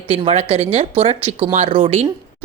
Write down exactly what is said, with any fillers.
வழக்கறிஞர் புரட்சி குமார் ரோடின்